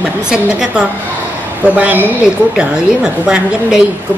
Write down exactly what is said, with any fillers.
Bẩm sinh đó các con. Cô ba muốn đi cứu trợ với mà cô ba không dám đi. Cô